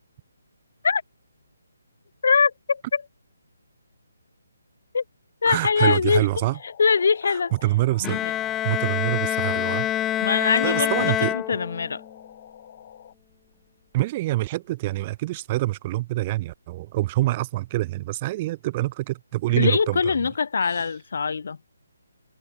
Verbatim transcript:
حلوة حلوة دي، دي، حلوة صح؟ لا دي حلوة. متنمرة بس متنمرة بس حلوة. ما أنا عايزة لأ بس برضه طبعًا حاجة أنتِ متنمرة. ماشي هي من حتة يعني أكيد الصعايدة مش كلّهم كده يعني أو أو مش هم أصلًا كده يعني، بس عادي هي بتبقى نكتة كده. طب قولي لي ليه نكتة كل متنمرة. النكت على الصعايدة؟